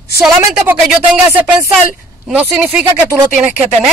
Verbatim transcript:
Solamente porque yo tenga ese pensar, no significa que tú lo tienes que tener.